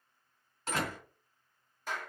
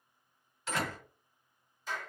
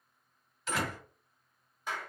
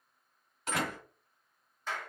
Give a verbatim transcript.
(no speech)